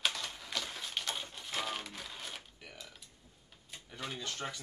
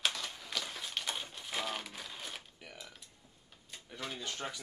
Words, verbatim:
Um, yeah. I don't need instructions.